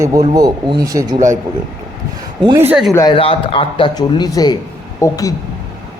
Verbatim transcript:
বলবো উনিশে জুলাই পর্যন্ত। উনিশে জুলাই রাত আটটা চল্লিশে অকি